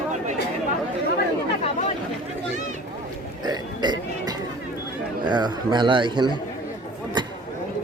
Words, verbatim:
মেলা এখানে